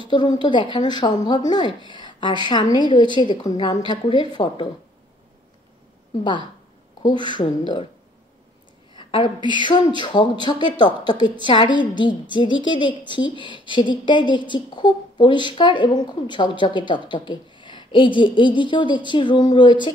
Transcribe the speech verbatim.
সমস্ত রুম তো দেখানো সম্ভব নয়। আর সামনেই রয়েছে দেখুন রাম ঠাকুরের ফটো। বাহ, খুব সুন্দর আর ভীষণ ঝকঝকে তকতকে চারিদিক, যেদিকে দেখছি সেদিকটাই দেখছি খুব পরিষ্কার এবং খুব ঝকঝকে তকতকে। এই যে এই দিকেও দেখছি রুম রয়েছে,